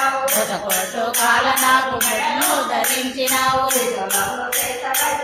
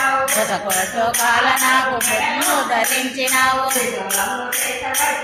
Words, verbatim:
కొత్త కొత్త కాల నాకు ధరించినావు